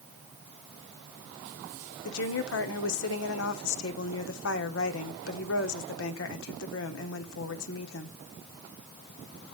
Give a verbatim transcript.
The junior partner was sitting at an office table near the fire writing, but he rose as the banker entered the room and went forward to meet him.